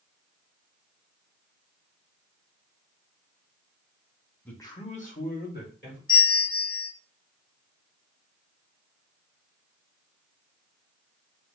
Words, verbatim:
The truest word that ever.